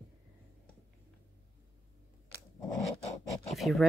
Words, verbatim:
If you're ready